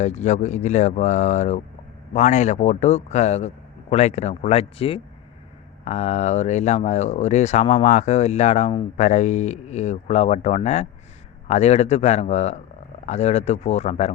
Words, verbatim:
இதில் பானையில் போட்டு க குழைக்கிறோம். குழைச்சி ஒரு எல்லாம் ஒரே சமமாக எல்லா இடமும் பரவி குழப்பட்டோடனே அதை எடுத்து பாருங்க, அதை எடுத்து போடுறோம் பாருங்க.